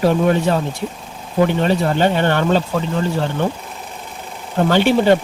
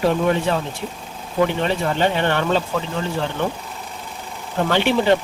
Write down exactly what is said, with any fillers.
Twelve வால்டேஜாக வந்துச்சு. Fourteen voltage வரல, ஏன்னா நார்மலாக ஃபோர்டீன் வால்டேஜ் வரணும். மல்டிமீட்டர்